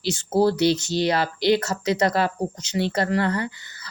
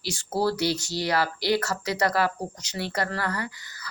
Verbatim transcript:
इसको देखिए आप, एक हफ्ते तक आपको कुछ नहीं करना है।